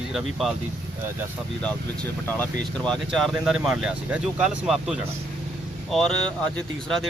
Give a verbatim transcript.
ਰਵੀਪਾਲ ਦੀ ਜੱਜ ਸਾਹਿਬ ਦੀ ਅਦਾਲਤ ਵਿੱਚ ਬਟਾਲਾ ਪੇਸ਼ ਕਰਵਾ ਕੇ ਚਾਰ ਦਿਨ ਦਾ ਰਿਮਾਂਡ ਲਿਆ ਸੀਗਾ, ਜੋ ਕੱਲ੍ਹ ਸਮਾਪਤ ਹੋ ਜਾਣਾ। ਔਰ ਅੱਜ ਤੀਸਰਾ ਦਿਨ